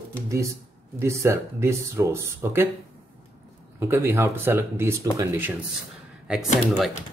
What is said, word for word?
this this cell, this rows. Okay, okay, we have to select these two conditions, X and Y.